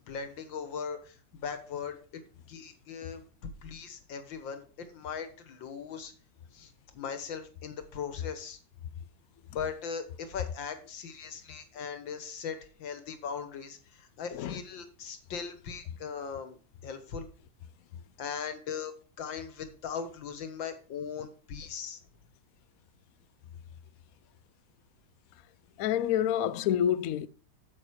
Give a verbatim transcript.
blending over backward it ki- uh, to please everyone. It might lose myself in the process. But uh, if I act seriously and uh, set healthy boundaries, I feel still be um, helpful and uh, kind without losing my own peace. And you know, absolutely.